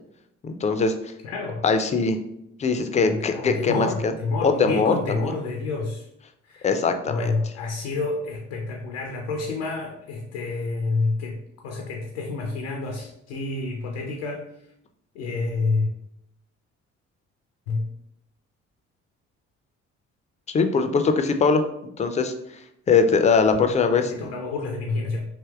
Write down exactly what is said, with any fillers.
Entonces, ahí sí, sí dices que, que, que- ¿qué más queda? O temor, miedo, temor temor también. de Dios. Bueno, Exactamente. ha sido espectacular. La próxima, este, que, cosa que te estés imaginando así hipotética, eh, Sí, por supuesto que sí, Pablo. Entonces, eh, te- a la próxima te vez. toca burlas de mi imaginación.